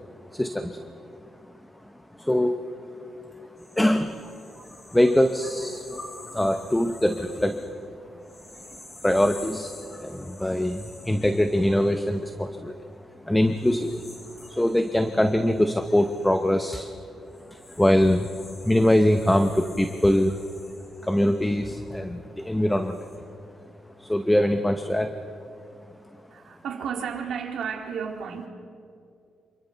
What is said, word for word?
systems. So vehicles are tools that reflect priorities and by integrating innovation, responsibility, and inclusivity. So they can continue to support progress while minimizing harm to people, communities, and the environment. So, do you have any points to add? Of course, I would like to add to your point.